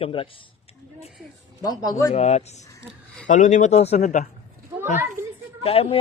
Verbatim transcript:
Congrats. Bang, pagod. Congrats. Talunin mo to sa sunod ah. Kaya mo